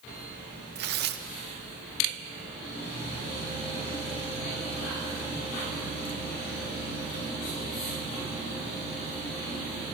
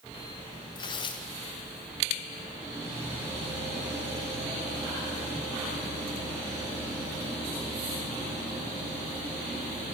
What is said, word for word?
(no speech)